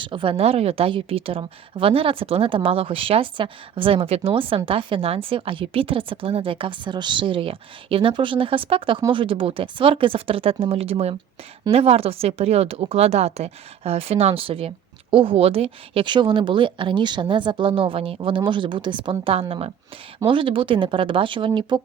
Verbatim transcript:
Венерою та Юпітером. Венера – це планета малого щастя, взаємовідносин та фінансів, а Юпітер – це планета, яка все розширює. І в напружених аспектах можуть бути сварки з авторитетними людьми. Не варто в цей період укладати фінансові угоди, якщо вони були раніше не заплановані, вони можуть бути спонтанними. Можуть бути і непередбачувані покупки.